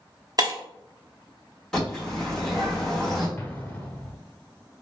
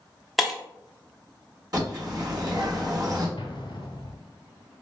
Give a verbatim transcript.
(no speech)